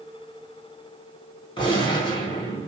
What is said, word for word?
(no speech)